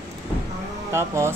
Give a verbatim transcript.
Tapos